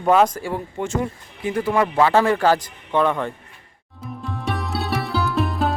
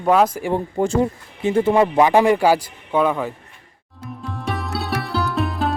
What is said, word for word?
বাস এবং প্রচুর কিন্তু তোমার বাটামের কাজ করা হয়।